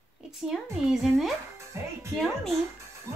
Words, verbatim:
It's yummy, isn't it? Hey, kids. Yummy.